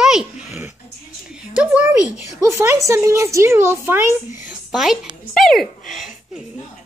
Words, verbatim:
Right. Don't worry. We'll find something as usual. Find, find better.